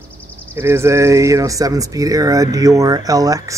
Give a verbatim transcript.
It is a, you know, seven speed era Dior L X.